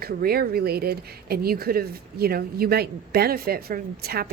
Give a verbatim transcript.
career related, and you could have, you know, you might benefit from tapping